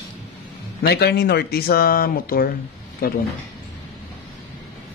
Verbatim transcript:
May car ni Norty sa motor karon.